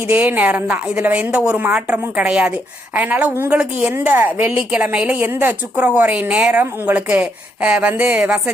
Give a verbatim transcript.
இதே நேரம் தான், இதுல எந்த ஒரு மாற்றமும் கிடையாது. அதனால உங்களுக்கு எந்த வெள்ளிக்கிழமையில எந்த சுக்கிரஹோரை நேரம் உங்களுக்கு வந்து வசதி